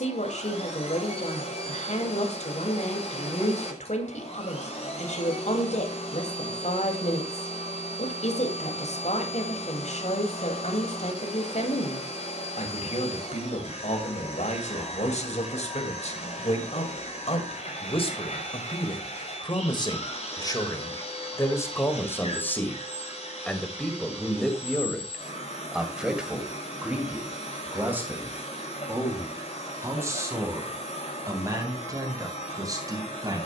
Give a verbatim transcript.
See what she has already done. The hand lost to one man and moves for twenty others, and she was on deck less than five minutes. What is it that, despite everything, shows so unmistakably feminine? I could hear the peal of the organ and rise of voices of the spirits, going up, up, whispering, appealing, promising, assuring. There is commerce on the sea, and the people who live near it are dreadful, greedy, grasping. Oh, how sore a man turned up this deep bank.